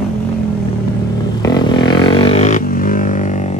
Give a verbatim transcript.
(no speech)